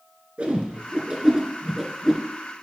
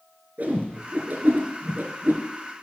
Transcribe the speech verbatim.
(no speech)